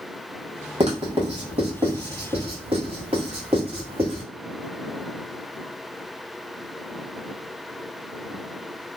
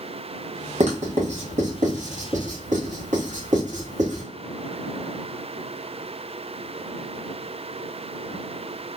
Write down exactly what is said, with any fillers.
(no speech)